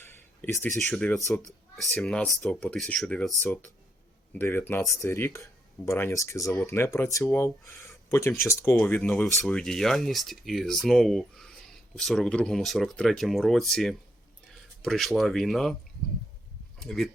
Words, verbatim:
Із тисяча дев'ятсот сімнадцятого по тисяча дев'ятсот дев'ятнадцятий рік Баранівський завод не працював. Потім частково відновив свою діяльність і знову в сорок другому — сорок третьому році прийшла війна. Від